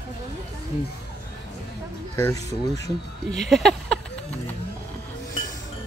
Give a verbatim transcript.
Hmm. Hair solution? Yeah.